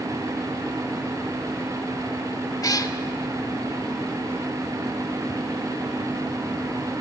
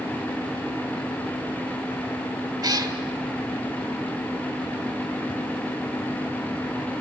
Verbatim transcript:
(no speech)